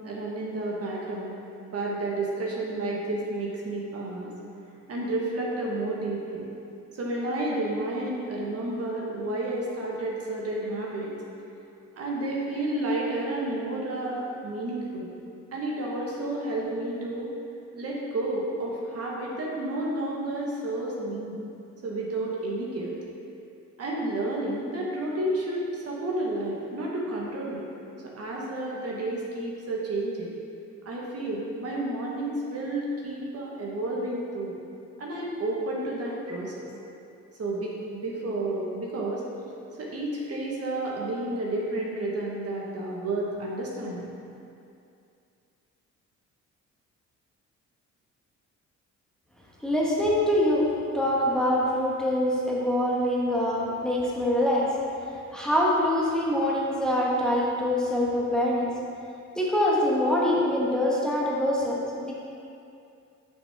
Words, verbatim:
run in the background, but the discussion like this makes me pause and reflect uh, more deeply. So when I remind, remember why I started certain habits, and they feel lighter and more uh, meaningful. And it also helped me to let go of habit that no longer serves me. So without any guilt. I'm learning that routine should support a life, not to control it. So as uh, the days keeps uh, changing, I feel my mornings will keep uh, evolving too, and I'm open to that process. So be- before because so each phase uh, being a different rhythm that uh, worth understanding. Listening to you talk about routines evolving uh, makes me realize how closely mornings are tied to self awareness. Because the morning we understand ourselves, the